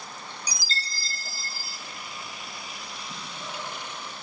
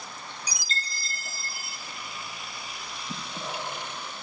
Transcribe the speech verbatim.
(no speech)